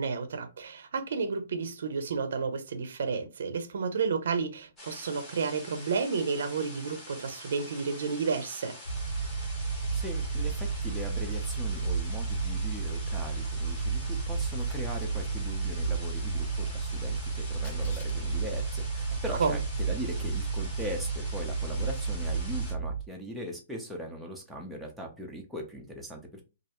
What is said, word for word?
neutra. Anche nei gruppi di studio si notano queste differenze. Le sfumature locali possono creare problemi nei lavori di gruppo tra studenti di regioni diverse. Se in effetti le abbreviazioni o i modi di dire locali, come dicevi tu, possono creare qualche dubbio nei lavori di gruppo tra studenti che provengono da regioni diverse, però c'è Com- anche da dire che il contesto e poi la collaborazione aiutano a chiarire e spesso rendono lo scambio in realtà più ricco e più interessante per tutti.